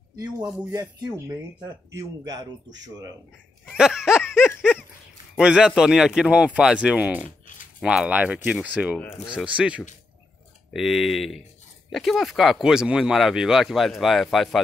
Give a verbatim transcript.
e uma mulher ciumenta e um garoto chorão. Pois é, Toninho, aqui nós vamos fazer um, uma live aqui no seu, uhum. no seu sítio. E, e aqui vai ficar uma coisa muito maravilhosa, que vai, é. vai, vai fazer